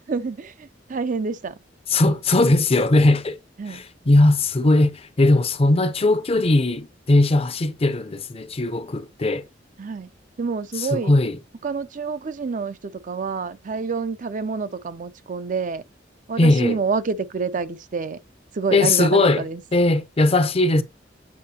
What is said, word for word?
大変でした。そ、そうですよね。はい。いや、すごい。え、でもそんな長距離電車走ってるんですね、中国って。はい。でもすごい、すごい。他の中国人の人とかは大量に食べ物とか持ち込んで、私にもええ、分けてくれたりして、すごいええ、ありがたかったすごい。です。ええ、優しいです。